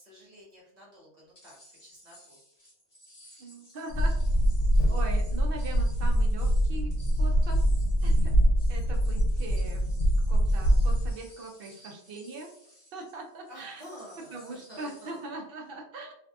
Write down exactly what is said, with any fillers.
В сожалениях надолго, ну так, по чесноку. Ой, ну, наверное, самый легкий способ это быть какого-то постсоветского происхождения. Потому что